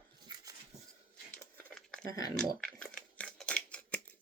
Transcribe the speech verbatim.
อาหารหมด